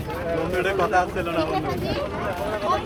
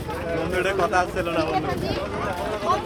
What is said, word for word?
বন্ধুটা কথা আসছিল না বন্ধু।